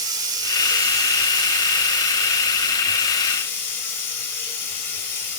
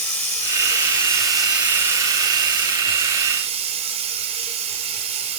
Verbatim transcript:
(no speech)